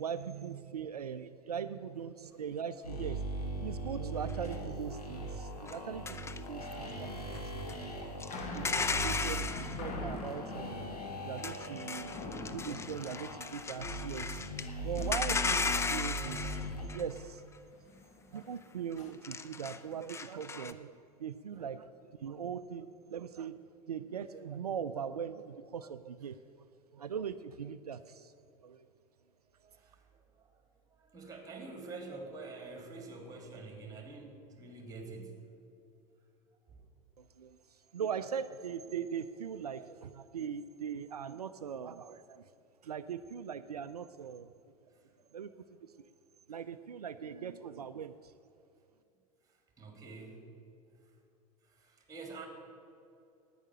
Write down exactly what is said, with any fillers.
why people feel uh, why people don't they rise to yes. It's good to actually do those things. It's actually good to do those things like this. Talking about uh, you are going to do this job, you are going to do that, yes. But why do you feel yes? People feel to do that probably because of they feel like the whole thing, let me say, they get more overwhelmed in the course of the year. I don't know if you believe that. Please, Can can you refresh your que- uh, rephrase your question again? I didn't really get it. No, I said they, they, they feel like they they are not uh, like they feel like they are not uh, let me put it this way. Like they feel like they get overwhelmed. Okay. Yes, and